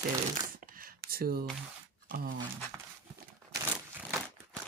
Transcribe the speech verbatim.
is to um,